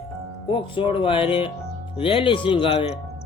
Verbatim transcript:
કોક છોડવા હારે વેલી સિંગ આવે